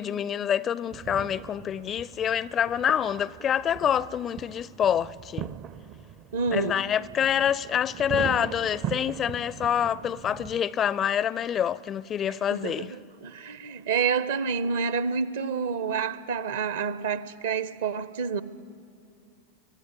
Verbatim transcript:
de meninas, aí todo mundo ficava meio com preguiça e eu entrava na onda, porque eu até gosto muito de esporte. Hum. Mas na época, era, acho que era adolescência, né? Só pelo fato de reclamar era melhor, que não queria fazer. É, eu também não era muito apta a, a praticar esportes, não.